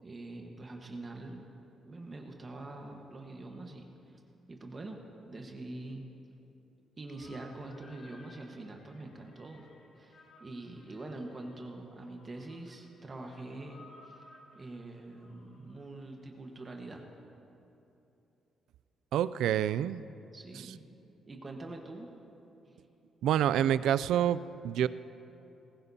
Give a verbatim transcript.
eh, pues al final me, me gustaban los idiomas y, y pues bueno, decidí iniciar con estos idiomas y al final pues me encantó. Y, y bueno, en cuanto a mi tesis, trabajé eh, multiculturalidad. Ok. Sí. Y cuéntame tú. Bueno, en mi caso, yo